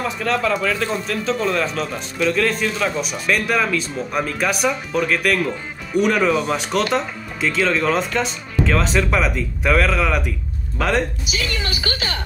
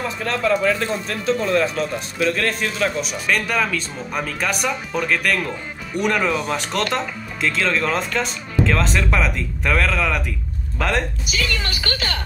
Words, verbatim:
Más que nada para ponerte contento con lo de las notas. Pero quiero decirte una cosa. Vente ahora mismo a mi casa porque tengo una nueva mascota que quiero que conozcas, que va a ser para ti. Te la voy a regalar a ti, ¿vale? ¡Sí, mi mascota!